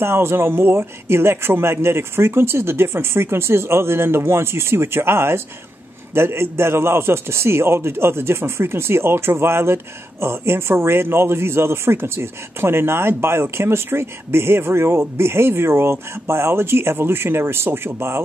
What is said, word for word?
thousand or more electromagnetic frequencies, the different frequencies other than the ones you see with your eyes, that that allows us to see all the other different frequencies, ultraviolet, uh, infrared, and all of these other frequencies. twenty-nine, biochemistry, behavioral, behavioral biology, evolutionary social biology.